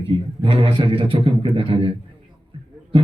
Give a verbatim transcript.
কি ভালোবাসা যেটা চোখে মুখে দেখা যায়।